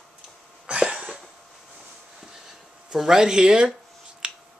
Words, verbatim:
From right here